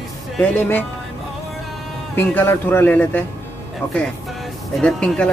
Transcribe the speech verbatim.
पहले मैं pink colour थोड़ा ले लेते हैं। ओके, इधर पिंक कलर